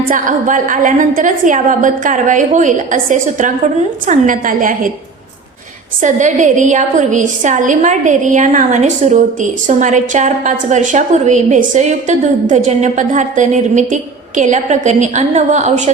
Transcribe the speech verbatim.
चा अहवाल आल्यानंतरच याबाबत कारवाई होईल असे सूत्रांकडून सांगण्यात आले आहेत। सदर डेअरी यापूर्वी शालिमार डेअरी या नावाने सुरू होती। सुमारे चार पाच वर्षापूर्वी भेसळयुक्त दुग्धजन्य पदार्थ निर्मिती केल्याप्रकरणी अन्न व औषध